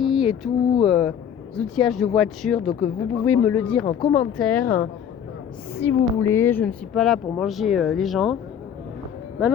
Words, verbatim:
et tout, euh, outillage de voiture. Donc vous pouvez me le dire en commentaire si vous voulez. Je ne suis pas là pour manger euh, les gens.